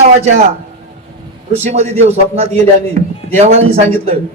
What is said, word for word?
नावाच्या ऋषीमध्ये देव स्वप्नात गेले आणि देवाने सांगितलं